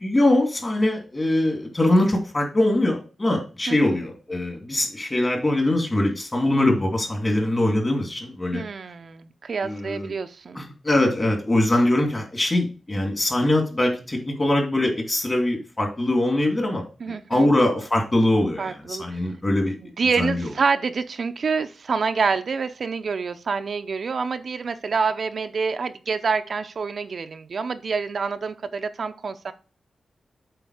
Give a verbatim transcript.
Yo, sahne, eee, tarafında çok farklı olmuyor ama Hı şey hı. oluyor, eee, biz şeylerde oynadığımız için, böyle, İstanbul'un böyle baba sahnelerinde oynadığımız için, böyle, Hımm, ııı kıyaslayabiliyorsun. Evet, evet. O yüzden diyorum ki, ha şey, yani, sahne hayatı belki teknik olarak, böyle, ekstra bir farklılığı olmayabilir ama, Hı hı, hı hı. aura farklılığı oluyor, yani. Farklılık. Sahnenin öyle bir Diğerini güzelliği oluyor. sadece çünkü sana geldi ve seni görüyor, sahneyi görüyor ama diğeri mesela AVM'de, "Hadi gezerken şu oyuna girelim." diyor ama diğerinde anladığım kadarıyla tam konsept